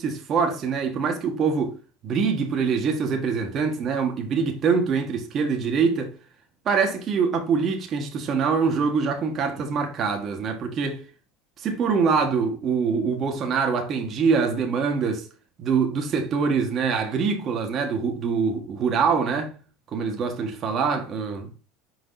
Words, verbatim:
se esforce, né, e por mais que o povo brigue por eleger seus representantes, né, e brigue tanto entre esquerda e direita, parece que a política institucional é um jogo já com cartas marcadas, né, porque se por um lado o, o Bolsonaro atendia às demandas do, dos setores, né, agrícolas, né, do, do rural, né, como eles gostam de falar, uh,